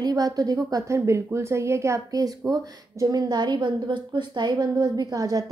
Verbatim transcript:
पहली बात तो देखो कथन बिल्कुल सही है कि आपके इसको जमींदारी बंदोबस्त को स्थायी बंदोबस्त भी कहा जाता है।